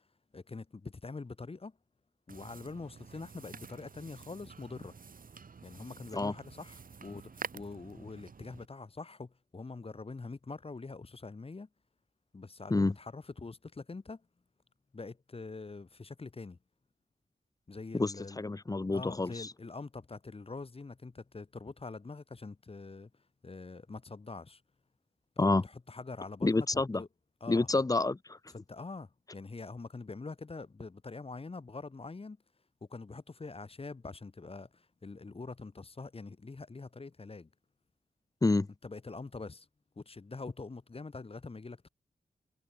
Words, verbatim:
آه، كانت بتتعمل بطريقه، وعلى بال ما وصلت لنا احنا بقت بطريقه تانية خالص مضره. يعني هم كانوا بيعملوا اه. حاجه صح و... و... والاتجاه بتاعها صح، وهم مجربينها مية مره وليها اسس علميه، بس على بال ما امم. اتحرفت ووصلت لك انت بقت آه، في شكل تاني. زي ال وصلت ال- حاجة مش مظبوطة اه زي ال- خالص. القمطه بتاعت الراس دي، انك انت ت- تربطها على دماغك عشان ت... آه، ما تصدعش، او اه. تحط حجر على دي بطنك بتصدع. وت... دي اه بتصدع اصلا. فانت اه يعني هي هم كانوا بيعملوها كده ب- بطريقه معينه بغرض معين، وكانوا بيحطوا فيها اعشاب عشان تبقى ال- القوره تمتصها، يعني ليها ليها طريقه علاج. امم. انت بقت القمطه بس، وتشدها وتقمط جامد لغايه ما يجي لك.